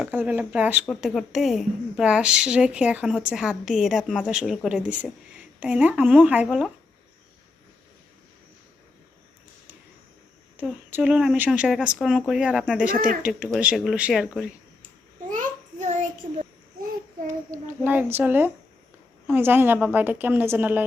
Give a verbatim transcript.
সকালবেলা ব্রাশ করতে করতে ব্রাশ রেখে এখন হচ্ছে হাত দিয়ে দাঁত মাজা শুরু করে দিছে, তাই না আম্মু? হাই বলো। তো চলুন আমি সংসারের কাজকর্ম করি আর আপনাদের সাথে একটু একটু করে সেগুলো শেয়ার করি। লাইট জ্বলে, আমি জানি না বাবা এটা কেমনে যেন লাইট